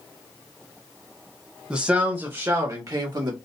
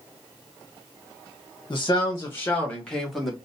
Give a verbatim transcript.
The sounds of shouting came from the